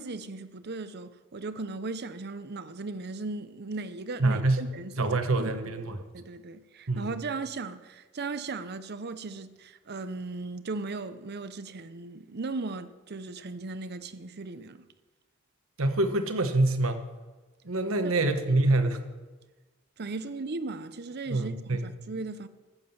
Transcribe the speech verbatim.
自己情绪不对的时候，我就可能会想象脑子里面是哪一个哪哪个小一个元素小怪兽在在那边，对，作用。对对对，然后这嗯，样想，这样想了之后，其实嗯就没有没有之前那么就是沉浸在那个情绪里面了。那会会这么神奇吗？那那那也是挺厉害的。转移注意力嘛，其实这也是一嗯，种转移对。注意力的方法。